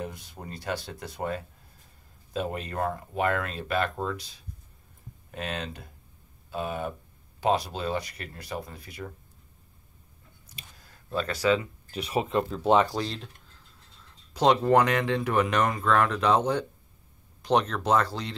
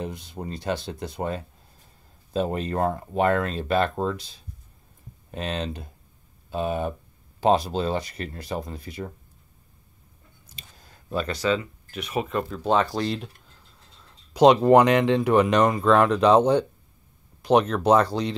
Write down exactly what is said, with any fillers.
when you test it this way. That way you aren't wiring it backwards and uh, possibly electrocuting yourself in the future. Like I said, just hook up your black lead, plug one end into a known grounded outlet, plug your black lead